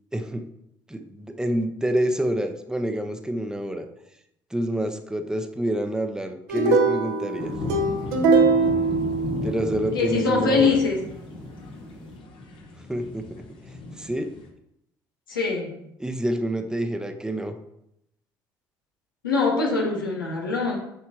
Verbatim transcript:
En, en tres horas, bueno, digamos que en una hora, tus mascotas pudieran hablar, ¿qué les preguntarías? Pero solo Que si tienes son una hora. felices. ¿Sí? Sí. ¿Y si alguno te dijera que no? No, pues solucionarlo.